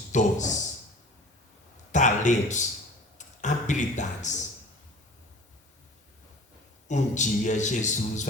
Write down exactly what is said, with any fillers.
dons, talentos, habilidades. Um dia Jesus vai